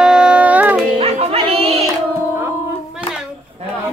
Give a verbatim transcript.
เขามาดี